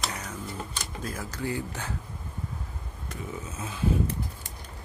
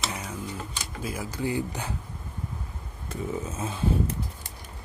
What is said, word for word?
and they agreed to